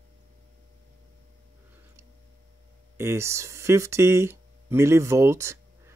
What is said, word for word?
is fifty millivolt